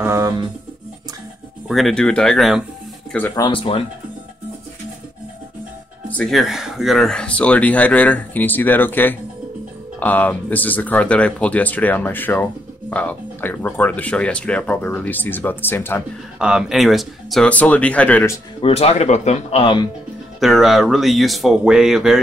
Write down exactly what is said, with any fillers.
Um, we're going to do a diagram because I promised one. So here, we got our solar dehydrator. Can you see that okay? Um, this is the card that I pulled yesterday on my show. Well, I recorded the show yesterday. I'll probably release these about the same time. Um, anyways, so solar dehydrators. We were talking about them. Um, they're a really useful way, a very